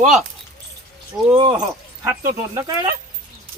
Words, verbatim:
ઓહો હાથ તો ઢોર ન કાઢે